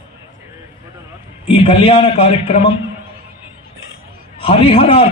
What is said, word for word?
ఈ కళ్యాణ కార్యక్రమం హరిహర